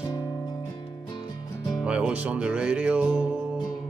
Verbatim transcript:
I was on the radio